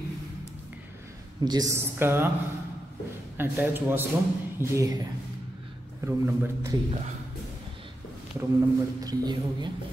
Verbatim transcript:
जिसका attach washroom ये है रूम नंबर थ्री का। रूम नंबर थ्री ये हो गया।